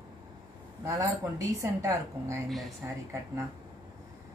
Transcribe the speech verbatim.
நல்லா இருக்கும், டீசெண்டா இருக்குங்க இந்த saree கட்டினா.